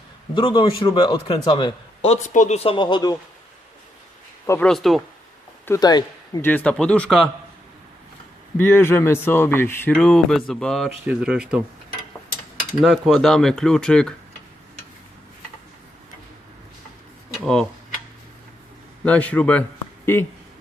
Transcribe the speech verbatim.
Drugą śrubę odkręcamy od spodu samochodu. Po prostu tutaj, gdzie jest ta poduszka, bierzemy sobie śrubę, zobaczcie zresztą. Nakładamy kluczyk. O, na śrubę i